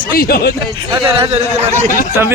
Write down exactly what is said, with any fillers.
Ayun. Asa, asa, asa,